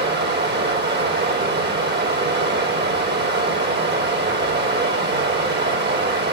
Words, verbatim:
(no speech)